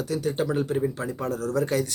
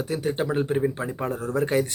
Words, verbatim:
திட்டமிடல் பிரிவின் பணிப்பாளர் ஒருவர் கைது